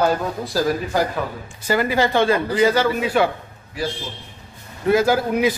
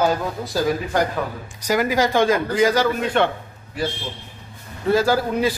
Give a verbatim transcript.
seventy five thousand seventy five thousand दुई हजार उन्नीस दुई हजार उन्नीस